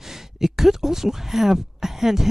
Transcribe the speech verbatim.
It could also have a handheld